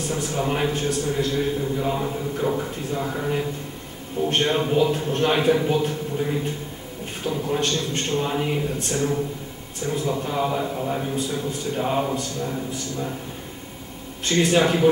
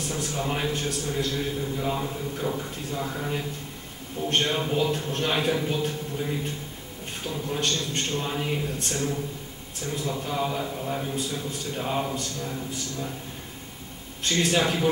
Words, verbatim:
Jsem zklamaný, protože jsme věřili, že ten uděláme ten krok k té záchraně. Bohužel bod, možná i ten bod bude mít v tom konečném zúčtování cenu, cenu zlata, ale, ale my musíme prostě dál, musíme, musíme přivést nějaký body.